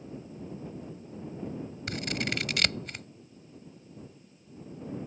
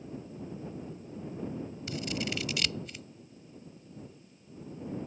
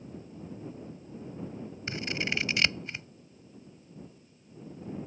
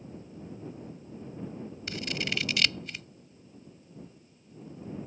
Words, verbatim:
(no speech)